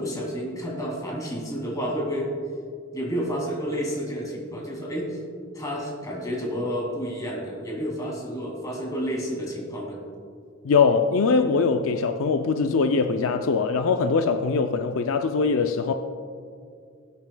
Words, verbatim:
不小心看到繁体字的话，会不会有没有发生过类似这个情况？就说哎，他感觉怎么不一样的？有没有发生过发生过类似的情况呢？有，因为我有给小朋友布置作业回家做，然后很多小朋友可能回家做作业的时候。